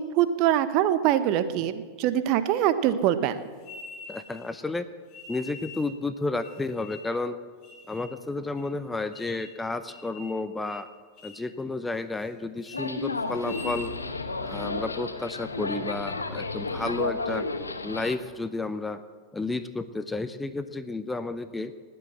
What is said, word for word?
ভূত রাখার উপায়গুলো কি? যদি থাকে একটু বলবেন। আসলে নিজেকে তো উদ্বুদ্ধ রাখতেই হবে। কারণ আমার কাছে যেটা মনে হয় যে কাজকর্ম বা যেকোনো জায়গায় যদি সুন্দর ফলাফল আ আমরা প্রত্যাশা করি বা একটা ভালো একটা লাইফ যদি আমরা লিড করতে চাই, সেই ক্ষেত্রে কিন্তু আমাদেরকে